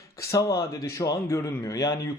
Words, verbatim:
kısa vadede şu an görünmüyor. Yani